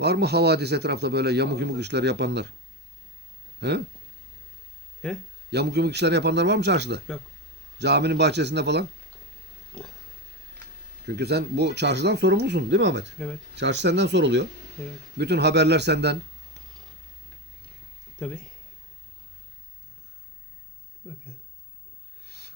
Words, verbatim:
Var mı havadis etrafta böyle yamuk yumuk işler yapanlar? He? He? Yamuk yumuk işler yapanlar var mı çarşıda? Yok. Caminin bahçesinde falan? Çünkü sen bu çarşıdan sorumlusun değil mi Ahmet? Evet. Çarşı senden soruluyor. Evet. Bütün haberler senden. Tabii. Okay.